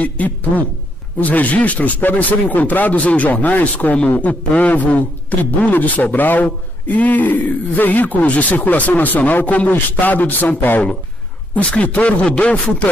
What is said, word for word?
Ipu. Os registros podem ser encontrados em jornais como O Povo, Tribuna de Sobral e veículos de circulação nacional como o Estado de São Paulo. O escritor Rodolfo